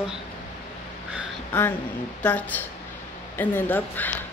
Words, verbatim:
and that ended up